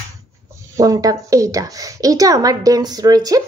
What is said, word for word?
কোনটা? এইটা এইটা আমার ডেন্স রয়েছে,